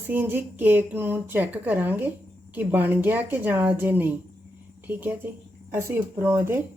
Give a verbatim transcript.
ਅਸੀਂ ਜੀ ਕੇਕ ਨੂੰ ਚੈੱਕ ਕਰਾਂਗੇ ਕਿ ਬਣ ਗਿਆ ਕਿ ਜਾਂ ਅਜੇ ਨਹੀਂ। ਠੀਕ ਹੈ ਜੀ, ਅਸੀਂ ਉੱਪਰੋਂ ਇਹਦੇ